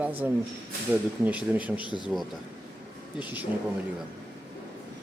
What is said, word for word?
Razem według mnie siedemdziesiąt trzy złote, jeśli się nie pomyliłem.